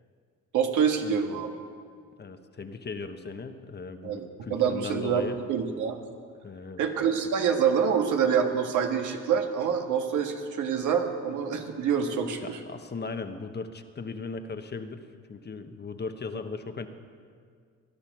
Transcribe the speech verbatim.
Dostoyevski diyorum abi. Evet, tebrik ediyorum seni. Ee, Evet, bu bu kadar kültüründen dolayı. müsebbilat gördüm ya. Hep Ee, karıştıran yazarlar ama Rus edebiyatında o saydığı ışıklar ama Dostoyevski Suç ve Ceza onu biliyoruz çok Ya şükür. aslında aynen bu dört çıktı birbirine karışabilir. Çünkü bu dört yazar da çok